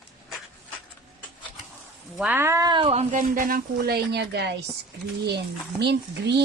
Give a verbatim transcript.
Wow! Ang ganda ng kulay niya guys. Green. Mint green.